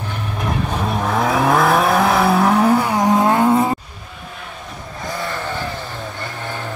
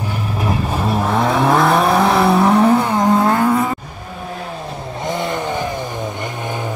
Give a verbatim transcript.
(no speech)